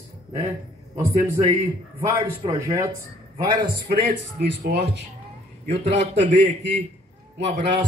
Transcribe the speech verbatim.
né? Nós temos aí vários projetos, várias frentes do esporte. E eu trago também aqui um abraço